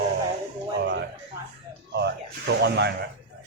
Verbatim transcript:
Alright. Alright. So online, right?